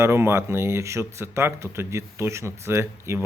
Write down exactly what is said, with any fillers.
ароматний. Якщо це так, то тоді точно це і